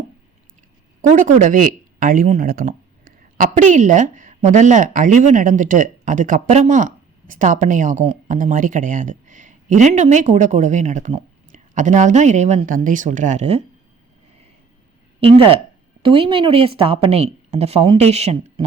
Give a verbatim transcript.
கூட கூடவே அழிவும் நடக்கணும். அப்படி இல்லை முதல்ல அழிவு நடந்துட்டு அதுக்கப்புறமா ஸ்தாபனை ஆகும், அந்த மாதிரி கிடையாது. இரண்டுமே கூட கூடவே நடக்கணும். அதனால்தான் இறைவன் தந்தை சொல்கிறாரு, இங்கே தூய்மையினுடைய ஸ்தாபனை, அந்த ஃபவுண்டேஷன்